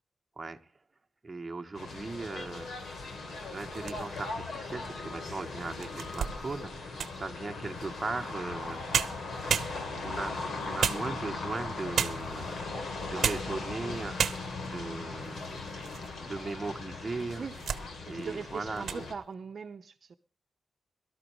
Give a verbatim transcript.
Ouais et aujourd'hui, heu, l'intelligence artificielle, puisque maintenant elle vient avec les smartphones, ça vient quelque part, heu, on a on a moins besoin de de raisonner, de de mémoriser Oui, de et réfléchir voilà un peu donc par nous-mêmes sur ce